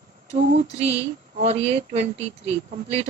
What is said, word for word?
to three और ये twenty three complete